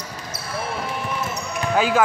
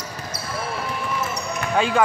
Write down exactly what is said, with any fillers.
Hey, you got